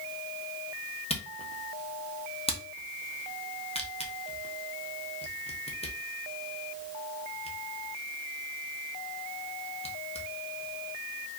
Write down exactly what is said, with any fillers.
(no speech)